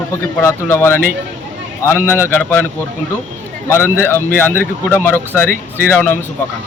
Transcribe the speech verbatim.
కృపకి పాత్రులు అవ్వాలని ఆనందంగా గడపాలని కోరుకుంటూ మరందరి మీ అందరికీ కూడా మరొకసారి శ్రీరామనవమి శుభాకాంక్షలు.